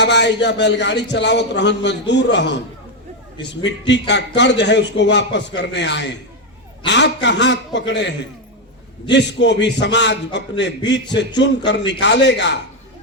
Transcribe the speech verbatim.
जब बैलगाड़ी चलावत रहन, मजदूर रहन, इस मिट्टी का कर्ज है उसको वापस करने आए हैं। आपका हाथ पकड़े हैं। जिसको भी समाज अपने बीच से चुन कर निकालेगा